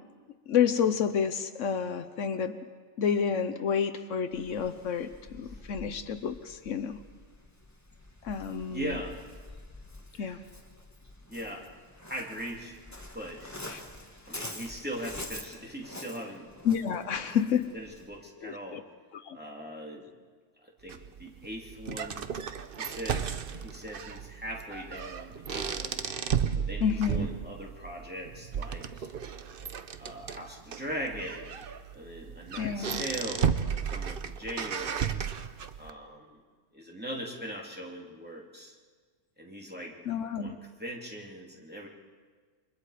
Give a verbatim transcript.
There's also this uh, thing that they didn't wait for the author to finish the books, you know. Um, Yeah, yeah. yeah, I agree, but I mean, he still hasn't finished. He still haven't Yeah. finished the books at all. Uh, I think the eighth one, he said he says he's halfway done. But then he's hmm doing other projects like uh, House of the Dragon, and then A Yeah. Knight's Tale coming up in January. Um, is another spin-off show in the works, and he's like Oh, wow. on conventions and every